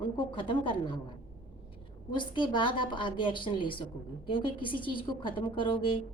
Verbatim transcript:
उनको ख़त्म करना होगा, उसके बाद आप आगे एक्शन ले सकोगे। क्योंकि किसी चीज़ को ख़त्म करोगे